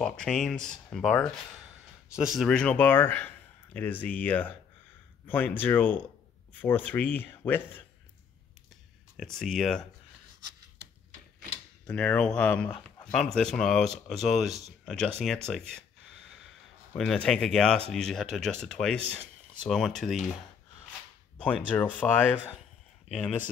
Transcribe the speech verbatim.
swap chains and bar. So this is the original bar. It is the uh, zero point zero four three width. It's the uh, the narrow. Um, I found with this one I was I was always adjusting it. It's like when in a tank of gas, I usually have to adjust it twice. So I went to the zero point zero five, and this is